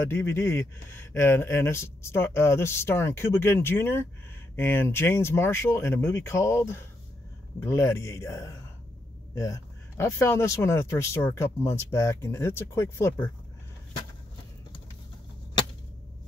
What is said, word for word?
D V D, and and this star uh, this is starring Cuba Gooding Junior and James Marshall in a movie called Gladiator. Yeah, I found this one at a thrift store a couple months back, and it's a quick flipper.